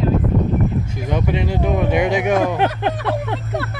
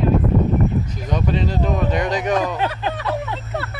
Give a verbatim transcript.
She's opening the door. There they go.